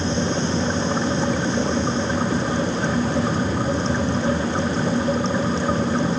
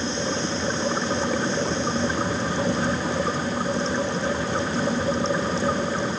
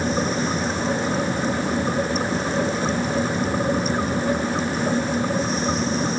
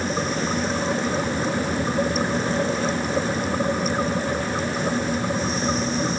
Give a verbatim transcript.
(no speech)